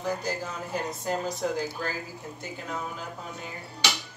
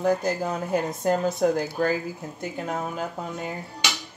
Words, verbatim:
Let that go on ahead and simmer so that gravy can thicken on up on there.